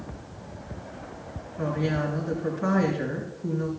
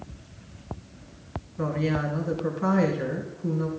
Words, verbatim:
Floriano, the proprietor, who no